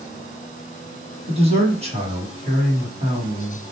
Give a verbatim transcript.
A deserted child carrying a fountain